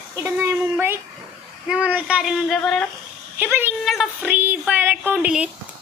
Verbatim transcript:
ഇടുന്നതിന് മുമ്പായി നമ്മൾ കാര്യങ്ങൾ പറയണം. ഇപ്പം നിങ്ങളുടെ ഫ്രീ ഫയർ അക്കൗണ്ടിൽ